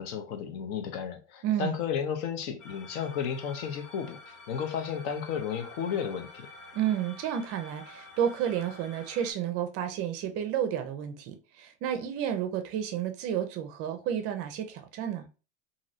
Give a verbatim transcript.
受或者隐匿的感染。嗯、单科联合分析，影像和临床信息互补，能够发现单科容易忽略的问题。嗯，这样看来，多科联合呢，确实能够发现一些被漏掉的问题。那医院如果推行了自由组合，会遇到哪些挑战呢？